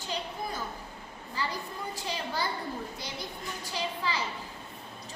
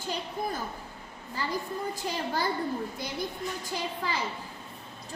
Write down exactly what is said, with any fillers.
છે ખૂણો, બાવીસમું છે વર્ગમૂળ, ત્રેવીસમું છે ફાઈ,